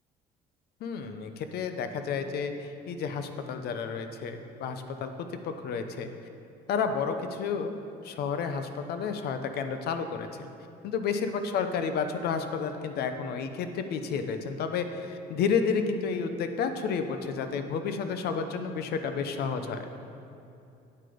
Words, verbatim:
হুম, এক্ষেত্রে দেখা যায় যে এই যে হাসপাতাল যারা রয়েছে বা হাসপাতাল কর্তৃপক্ষ রয়েছে, তারা বড় কিছু শহরে হাসপাতালে সহায়তা কেন্দ্র চালু করেছে। কিন্তু বেশিরভাগ সরকারি বা ছোট হাসপাতাল কিন্তু এখনো এই ক্ষেত্রে পিছিয়ে রয়েছেন। তবে ধীরে, ধীরে কিন্তু এই উদ্যোগটা ছড়িয়ে পড়ছে যাতে ভবিষ্যতে সবার জন্য বিষয়টা বেশ সহজ হয়।